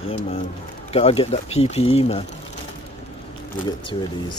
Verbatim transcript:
Yeah, man. Gotta get that P P E, man. We'll get two of these.